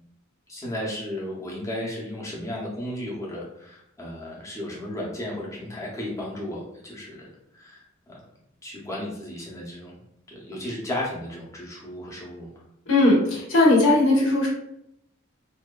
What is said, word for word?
现在是我应该是用什么样的工具，或者，呃，是有什么软件或者平台可以帮助我，就是，呃，去管理自己现在这种这尤其是家庭的这种支出和收入吗？嗯，像你家庭的支出是